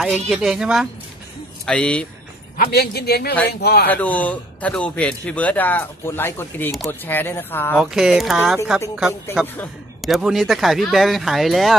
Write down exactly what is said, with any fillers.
เองกินเองใช่ไหมไอทำเองกินเองไม่เองพอถ้าดูถ้าดูเพจพี่เบิร์ดอะกดไลค์กดกระดิ่งกดแชร์ได้นะครับโอเคครับครับครับเดี๋ยวพรุ่งนี้ตะข่ายพี่แบงค์หายแล้ว